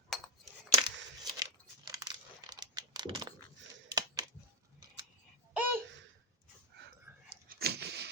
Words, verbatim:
(no speech)